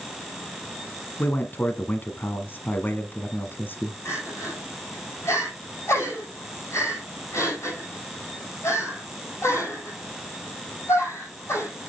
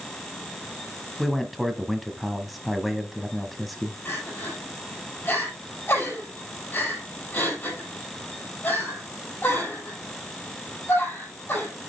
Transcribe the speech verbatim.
We went toward the Winter Palace by way of the Admiraltiski.